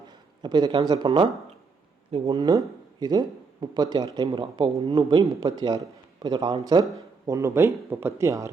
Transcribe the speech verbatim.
அப்போ இதை கேன்சல் பண்ணால் இது ஒன்று, இது முப்பத்தி ஆறு டைம் வரும். அப்போ ஒன்று பை முப்பத்தி ஆறு. இப்போ இதோட ஆன்சர் ஒன்று பை முப்பத்தி ஆறு.